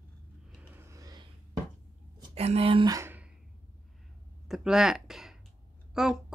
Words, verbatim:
And then the black, oh